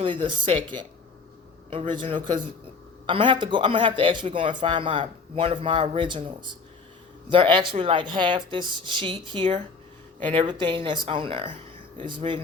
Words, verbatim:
Really the second original, because I'm gonna have to go I'm gonna have to actually go and find my one of my originals. They're actually like half this sheet here, and everything that's on there is written